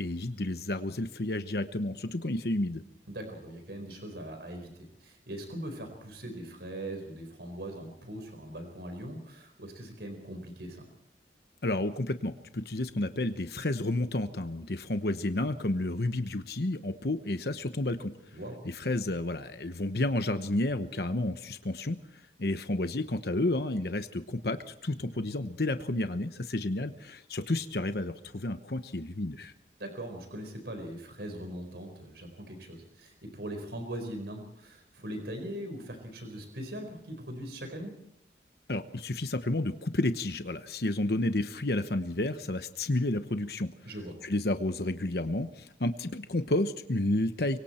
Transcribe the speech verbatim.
et évite de les arroser le feuillage directement, surtout quand il fait humide. D'accord, il y a quand même des choses à à éviter. Et est-ce qu'on peut faire pousser des fraises ou des framboises en pot sur un balcon à Lyon? Ou est-ce que c'est quand même compliqué ça? Alors, oh, complètement, tu peux utiliser ce qu'on appelle des fraises remontantes, hein, ou des framboisiers nains comme le Ruby Beauty en pot, et ça sur ton balcon. Les Waouh! fraises, euh, voilà, elles vont bien en jardinière ou carrément en suspension. Et les framboisiers, quant à eux, hein, ils restent compacts tout en produisant dès la première année. Ça, c'est génial. Surtout si tu arrives à leur trouver un coin qui est lumineux. D'accord, je connaissais pas les fraises remontantes, j'apprends quelque chose. Et pour les framboisiers nains, faut les tailler ou faire quelque chose de spécial pour qu'ils produisent chaque année? Alors, il suffit simplement de couper les tiges. Voilà. Si elles ont donné des fruits à la fin de l'hiver, ça va stimuler la production. Je vois. Tu les arroses régulièrement. Un petit peu de compost, une taille